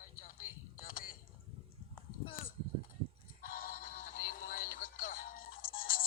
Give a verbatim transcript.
Choppy, Choppy. Hatiin mo nga yung likod ko.